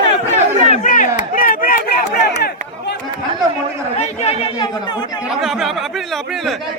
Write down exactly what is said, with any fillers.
அப்படி இல்ல அப்படி இல்ல